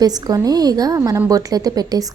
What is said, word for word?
వేసుకొని ఇక మనం బొట్లు అయితే పెట్టేసుకుంటాం.